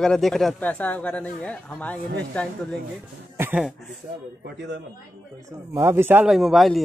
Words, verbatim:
वगैरह देख रहे हैं। पैसा वगैरह नहीं है, हम आएंगे नेक्स्ट टाइम तो लेंगे। हाँ विशाल भाई मोबाइल